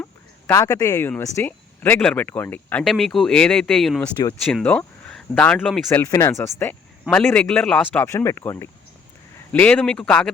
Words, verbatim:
Kakatiya university regular పెట్టుకోండి. అంటే మీకు ఏదైతే యూనివర్సిటీ వచ్చిందో దాంట్లో మీకు సెల్ఫ్ ఫినాన్స్ వస్తే మళ్ళీ రెగ్యులర్ లాస్ట్ ఆప్షన్ పెట్టుకోండి. లేదు మీకు కాకతీయ